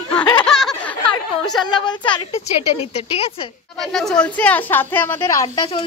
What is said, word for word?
আর কৌশল্যা বলছে আর একটু চেটে নিতে, ঠিক আছে? রান্না চলছে আর সাথে আমাদের আড্ডা চলছে।